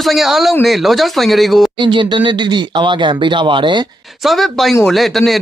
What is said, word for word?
ဆိုင်ငယ်အားလုံးနဲ့လော်ဂျာဆိုင်ငယ်တွေကိုအင်ဂျင်တစ်နှစ်တိတိအာမခံပေးထားပါတယ်။စာဖက်ပိုင်းကိုလည်းတစ်နှစ်